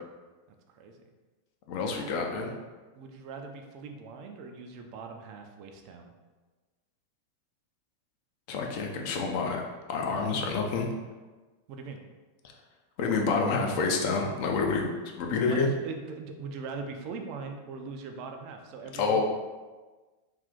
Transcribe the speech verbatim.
That's crazy. What else we got, man? Would you rather be fully blind or use your bottom half waist down? So I can't control my my arms or nothing. What do you mean? What do you mean bottom half waist down? Like what do we repeat it Like, again? it, d- d- would you rather be fully blind or lose your bottom half? So everything. Oh,